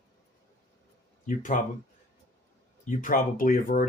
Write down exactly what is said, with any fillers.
You probably you probably have already